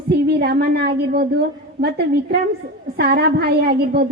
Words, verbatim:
C V Ramanna ಆಗಿರ್ಬೋದು ಮತ್ತು ವಿಕ್ರಮ್ ಸಾರಾಭಾಯಿ ಆಗಿರ್ಬೋದು.